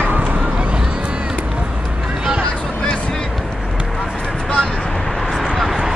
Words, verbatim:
Αλλάξω θέση.